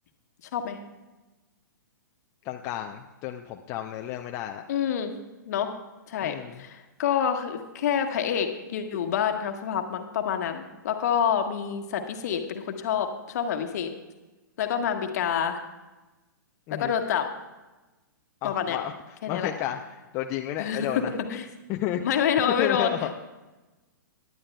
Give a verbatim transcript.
ชอบไหมกลางๆจนผมจำเนื้อเรื่องไม่ได้ละอืมเนาะใช่อืมก็คือแค่พระเอกอยู่อยู่บ้านทั้งสภาพมั้งประมาณนั้นแล้วก็มีสัตว์พิเศษเป็นคนชอบชอบสัตว์พิเศษแล้วก็มาอเมริกาแล้วก็โดนอืมจับปเอาระมาณเนี้ยมาแค่นี้แหละ มาเป็นการโดนยิงไหมเนี่ยไม่โดนนะ ไม่ไม่โดนไม่โดน